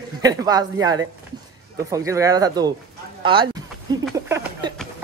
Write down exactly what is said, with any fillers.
मेरे पास नहीं आ रहे, तो फंक्शन वगैरह था तो आज